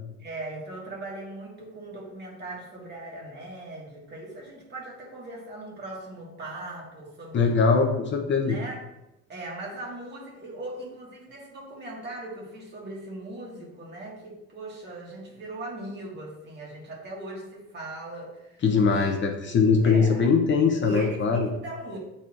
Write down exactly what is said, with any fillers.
É, então eu trabalhei muito com um documentário sobre a área médica. Isso a gente pode até conversar num próximo papo sobre, Legal, com certeza. né? É, mas a música, o- inclusive desse documentário que eu fiz sobre esse músico, né? Que, poxa, a gente virou amigo, assim, a gente até hoje se fala. Que demais, E, deve ter sido uma experiência é, bem intensa, e né? ele Claro. ainda